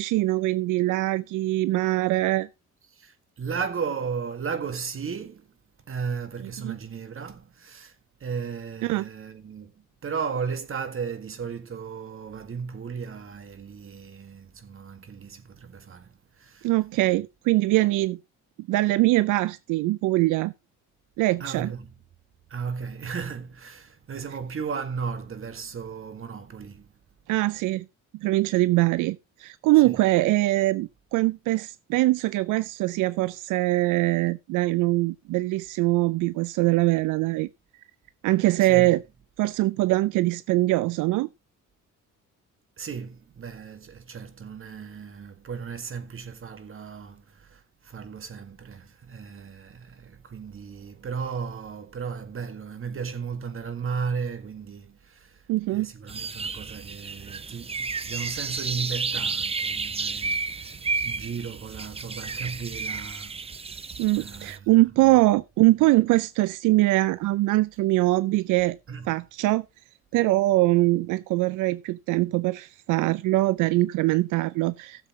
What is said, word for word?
vicino, quindi laghi, mare. Lago, lago sì, eh, perché sono a Mhm. Ginevra, Ah, eh, però l'estate di solito vado in Puglia e lì, insomma, anche lì si potrebbe fare. ok, quindi vieni dalle mie parti, in Puglia, Ah, vabbè. Lecce. Ah, ok. Noi siamo più a nord, verso Monopoli. Ah sì, provincia di Bari. Sì. Comunque, eh, que- pes- penso che questo sia forse, dai, un bellissimo hobby, questo della vela, dai. Anche Sì. se forse un po' anche dispendioso, no? Sì, beh, c- certo, non è, poi non è semplice farla, farlo sempre, eh, quindi, però, però è bello, a me piace molto andare al mare, quindi è Mhm. sicuramente una cosa che ti, ti dà un senso di libertà anche, di andare in giro con la tua barca a vela. Mm, Un eh, po', un po' in questo è simile a, a un altro mio hobby che faccio, però mm, ecco, vorrei più tempo per farlo, per incrementarlo.